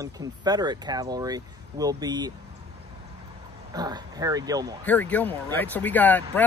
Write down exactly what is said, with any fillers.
and Confederate cavalry will be uh, Harry Gilmore. Harry Gilmore, right? Yep. So we got Brad